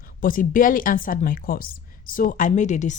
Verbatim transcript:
but he barely answered my calls. So I made a decision